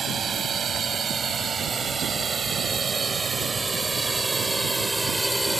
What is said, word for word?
(no speech)